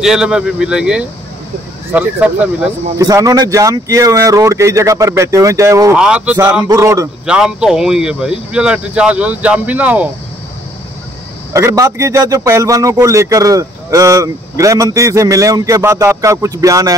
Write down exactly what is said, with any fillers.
Jail में भी मिलेंगे, सबसे मिलेंगे। किसानों ने जाम किए हुए हैं, रोड कई जगह पर बैठे हुए हैं, चाहे वो हाँ तो सहारनपुर रोड जाम तो होंगे भाई, लाठीचार्ज हो जाम भी ना हो। अगर बात की जाए जो पहलवानों को लेकर गृह मंत्री से मिले, उनके बाद आपका कुछ बयान है?